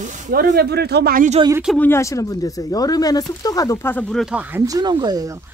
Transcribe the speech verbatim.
여름에 물을 더 많이 줘 이렇게 문의하시는 분도 있어요. 여름에는 습도가 높아서 물을 더 안 주는 거예요.